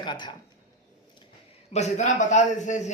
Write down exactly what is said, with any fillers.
था। बस इतना बता देते